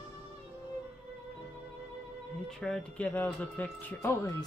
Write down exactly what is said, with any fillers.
He tried to get out of the picture. Oh, he's